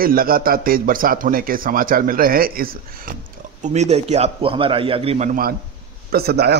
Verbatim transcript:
लगातार तेज बरसात होने के समाचार मिल रहे हैं। इस उम्मीद है कि आपको हमारा ये अग्रिम अनुमान पसंद आया।